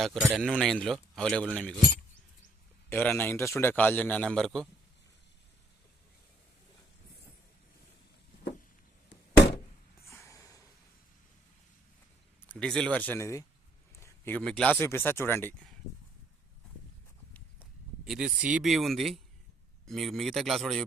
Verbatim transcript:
కూరడు అన్నీ ఉన్నాయి ఇందులో అవైలబుల్ ఉన్నాయి. మీకు ఎవరైనా ఇంట్రెస్ట్ ఉంటే కాల్ చేయండి ఆ నెంబర్కు. డీజిల్ వర్షన్ ఇది. ఇక మీ గ్లాస్ చూపిస్తా చూడండి. ఇది సిబి ఉంది, మీకు మిగతా గ్లాస్ కూడా